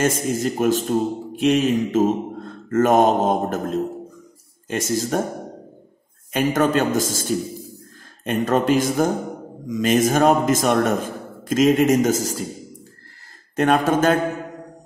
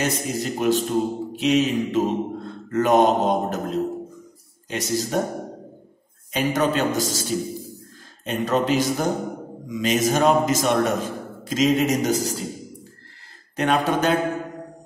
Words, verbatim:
S is equals to K into log of W. S is the entropy of the system. Entropy is the measure of disorder created in the system. Then after that,